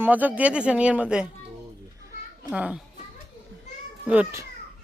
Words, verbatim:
মজক দিয়ে দিছেন এর মধ্যে। হ্যাঁ, গুড।